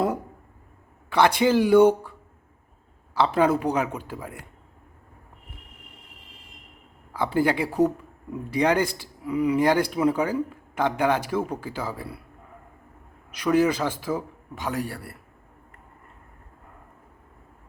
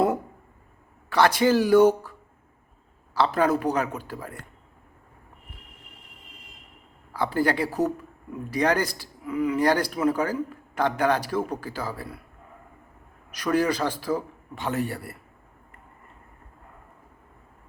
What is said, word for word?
কাছের লোক আপনার উপকার করতে পারে। আপনি যাকে খুব ডিয়ারেস্ট নিয়ারেস্ট মনে করেন তার দ্বারা আজকে উপকৃত হবেন। শরীর ও স্বাস্থ্য ভালোই যাবে।